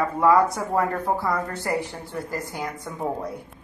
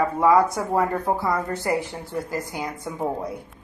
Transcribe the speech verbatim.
Have lots of wonderful conversations with this handsome boy.